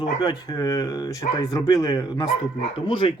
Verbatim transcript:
опять, считай, зробили наступний. То може